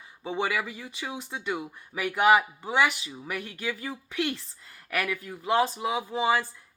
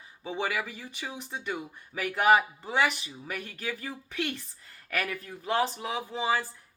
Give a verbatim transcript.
But whatever you choose to do, may God bless you. May he give you peace. And if you've lost loved ones,